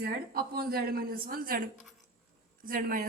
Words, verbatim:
Z upon Z minus one Z Z minus